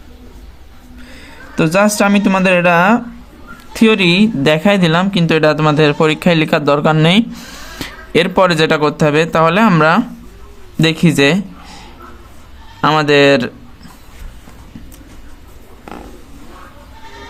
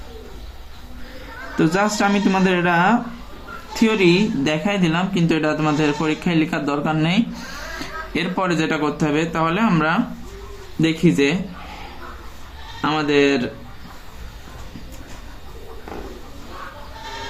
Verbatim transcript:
তো জাস্ট আমি তোমাদের এটা থিওরি দেখাই দিলাম, কিন্তু এটা তোমাদের পরীক্ষায় লেখার দরকার নেই। এরপরে যেটা করতে হবে, তাহলে আমরা দেখি যে আমাদের